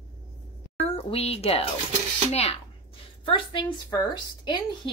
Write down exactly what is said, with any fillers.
Here we go. Now, first things first, in